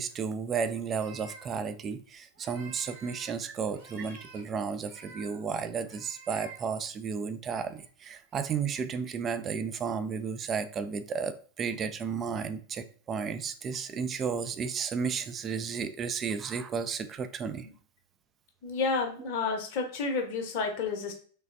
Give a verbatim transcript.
to varying levels of clarity. Some submissions go through multiple rounds of review, while others bypass review entirely. I think we should implement a uniform review cycle with uh, predetermined checkpoints. This ensures each submission rece- receives equal scrutiny. Yeah, uh, structured review cycle is